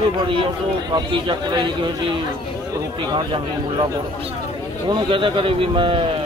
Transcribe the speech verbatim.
बड़ी auto copy चक रही रोटी खान जाती मुल्लापुर, ਉਹਨੂੰ कहता करे भी मैं